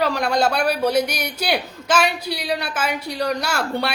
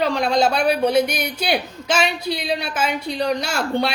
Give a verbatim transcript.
রহমান আমার লাভার ভাই বলে দিয়েছে কারেন্ট ছিল না কারেন্ট ছিল না ঘুমাই